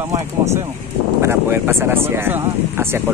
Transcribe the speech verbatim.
Vamos a ver cómo hacemos. Para poder pasar hacia, pasar, hacia Colombia.